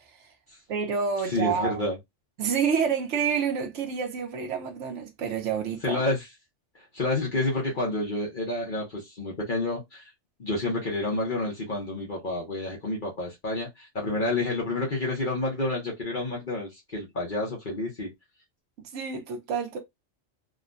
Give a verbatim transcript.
Pero Sí, es ya, verdad. sí, era increíble, uno quería siempre ir a McDonald's, pero ya Se lo ahorita, voy a, dec- se lo voy a decir que sí, porque cuando yo era, era pues muy pequeño, yo siempre quería ir a un McDonald's y cuando mi papá, voy viaje con mi papá a España, la primera vez le dije, lo primero que quiero es ir a un McDonald's, yo quiero ir a un McDonald's, que el payaso feliz y sí, total.